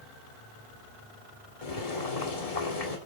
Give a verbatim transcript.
(no speech)